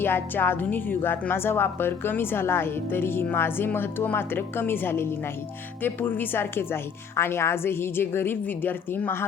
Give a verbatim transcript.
याच्या आधुनिक युगात माझा वापर कमी झाला आहे, तरीही माझे महत्त्व मात्र कमी झालेले नाही. ते पूर्वीसारखेच आहे आणि आजही जे गरीब विद्यार्थी महाग